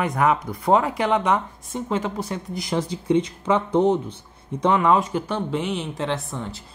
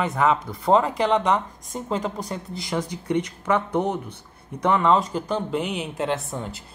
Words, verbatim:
mais rápido. Fora que ela dá cinquenta por cento de chance de crítico para todos. Então a náutica também é interessante.